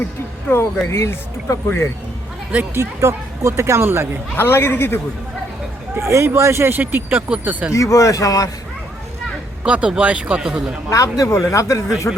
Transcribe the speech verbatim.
TikTok reels টুকটাক করি আর কি। টিকটক করতে কেমন লাগে? ভালো লাগে দেখি তো করি। এই বয়সে এসে টিকটক করতেছেন? কি বয়স আমার? কত বয়স কত হলো? আপনি বলেন, আপনার ছোট